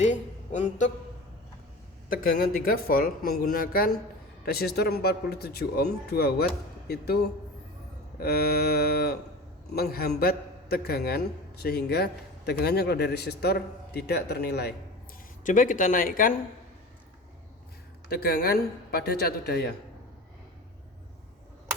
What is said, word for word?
Jadi untuk tegangan tiga volt menggunakan resistor empat puluh tujuh ohm dua watt itu eh, menghambat tegangan sehingga tegangannya kalau dari resistor tidak ternilai. Coba kita naikkan tegangan pada catu daya.